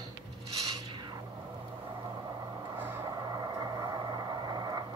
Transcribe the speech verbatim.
(no speech)